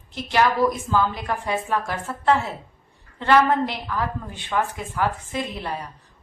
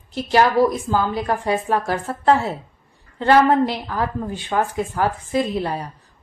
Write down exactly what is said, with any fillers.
कि क्या वो इस मामले का फैसला कर सकता है। रामन ने आत्मविश्वास के साथ सिर हिलाया